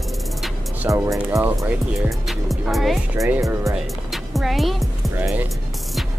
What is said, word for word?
So we're gonna go right here. You, you wanna right. go straight or right? Right. Right.